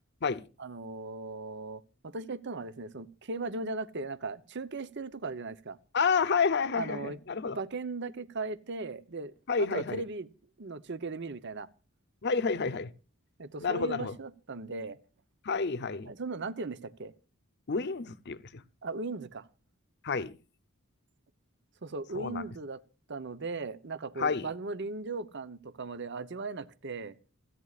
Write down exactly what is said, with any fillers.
はい。あのー私が言ったのはですね、その競馬場じゃなくて、なんか中継してるとこあるじゃないですか。ああ、はいはいはいあの、はいはい。なるほど。馬券だけ変えて、で、はいあとはテレはいはい。ビの中継で見るみたいな、はいはいはいはい。えっと、そういうなるほどなるほど。場所だったんで、はいはい。そんなのなんて言うんでしたっけ？ウィンズっていうんですよ。あ、ウィンズか。はい。そうそう、ウィそうなんです。ンズだったので、なんかこう、馬はい。の臨場感とかまで味わえなくて、